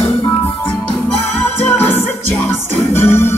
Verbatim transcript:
I do suggest